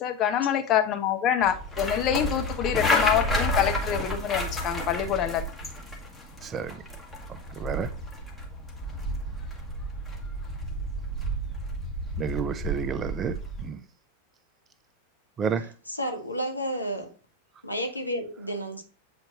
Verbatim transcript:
Sir கனமழை காரணமாக நான் நெல்லையும் தூத்துக்குடி ரெண்டு மாவட்டத்திலும் கலெக்டர் விடுமுறை அனுப்பிச்சிட்டாங்க பள்ளிக்கூடம் எல்லாத்தையும். சரிங்க. ஓகே, வேறு நிகழ்வு செய்திகள் அது வேறு சார் உலக மயக்கவியல் தினம்